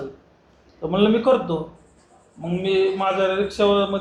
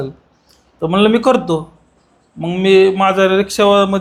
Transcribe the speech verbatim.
तर म्हणलं मी करतो. मग मी माझा रिक्षामध्ये